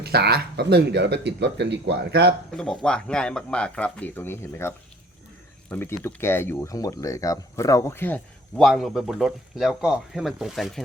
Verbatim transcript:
ศึกษาแป๊บนึงเดี๋ยวเราไปติดรถกันดีกว่านะครับต้องบอกว่าง่ายมากๆครับดีตรงนี้เห็นไหมครับมันมีตีนตุ๊กแกอยู่ทั้งหมดเลยครับเราก็แค่วางลงไปบนรถแล้วก็ให้มันตรงกันแค่